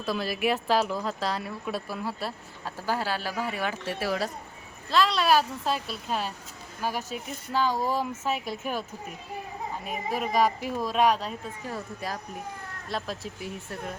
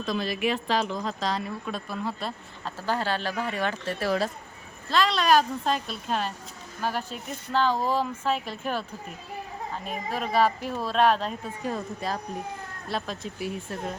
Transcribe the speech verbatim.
म्हणजे गॅस चालू होता आणि उकडत पण होतं. आता बाहेर आलं भारी वाटतंय तेवढंच. लागलं का अजून सायकल खेळाय. मग अशी किसना ओम सायकल खेळत होती आणि दुर्गा पिहू राधा इथंच खेळत होती आपली लपाछपी ही सगळं.